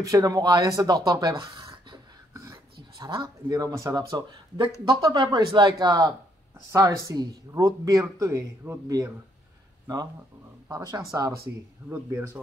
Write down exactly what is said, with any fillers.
description ng mukha niya sa Doctor Pepper. Masarap, hindi raw masarap. So, Doctor Pepper is like uh, Sarsi, root beer to eh, root beer, no? Para siyang Sarsi, root beer. So